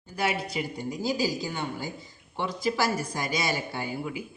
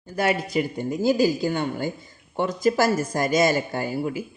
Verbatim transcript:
ഇത് അടിച്ചെടുത്തിട്ടുണ്ട്. ഇനി ഇതിലേക്ക് നമ്മൾ കുറച്ച് പഞ്ചസാര ഏലക്കായും കൂടി